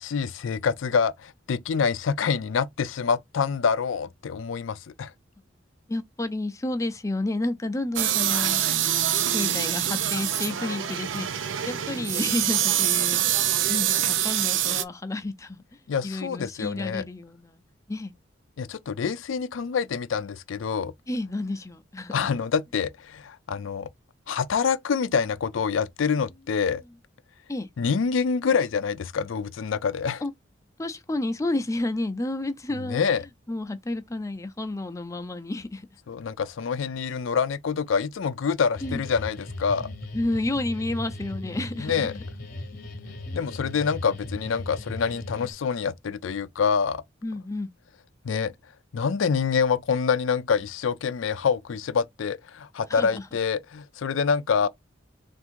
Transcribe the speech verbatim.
しい生活ができない社会になってしまったんだろうって思います。やっぱりそうですよね。なんかどんどんその、経済が発展していくにつれて、やっぱりなんかそういう、なんだか本能とは離れた、いや、いろいそうですろ強いられよね。るような、ね。いや、ちょっと冷静に考えてみたんですけど、ええ、なんでしょう。あの、だって、あの、働くみたいなことをやってるのって、ええ。人間ぐらいじゃないですか、動物ん中で。あ、確かにそうですよね。動物ねはえ。もう働かないで本能のままに。そう、なんかその辺にいる野良猫とか、いつもぐうたらしてるじゃないですか。うん、ように見えますよね。ねえ。でもそれでなんか別になんかそれなりに楽しそうにやってるというか、うんうん。ね、なんで人間はこんなになんか一生懸命歯を食いしばって働いて、それでなんか